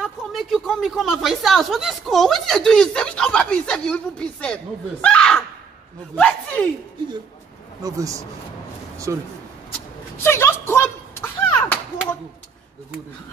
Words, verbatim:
I can't make you come, me come out for yourself. For this call, what did you do yourself? Which come back for yourself, you even piece yourself. No verse. Ah! No verse. Waiting! No verse. Sorry. So you just come. Ah! God. Go, go, go.